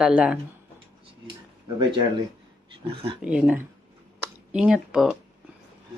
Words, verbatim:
Basta lang. Bye-bye, Charlie. Yun na. Ingat po.